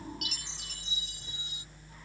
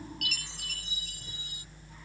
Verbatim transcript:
(no speech)